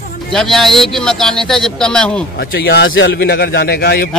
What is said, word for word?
जब यहाँ एक ही मकान नहीं था जब का मैं हूँ। अच्छा, यहाँ से एल बी नगर जाने का ये